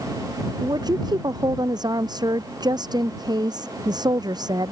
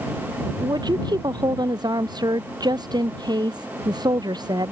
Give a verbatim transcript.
"Would you keep a hold on his arm, sir, just in case?" the soldier said.